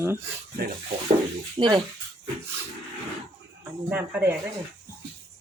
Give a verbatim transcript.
นี่แหละของนี่เลยอันนี้น้ำปลาแดกได้ไหม